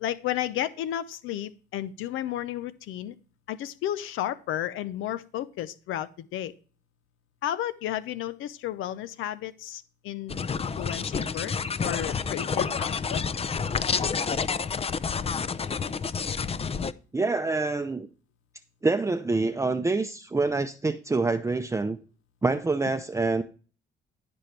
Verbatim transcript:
Like when I get enough sleep and do my morning routine, I just feel sharper and more focused throughout the day. How about you? Have you noticed your wellness habits in influence at work or creativity? Yeah, and definitely on days when I stick to hydration, mindfulness, and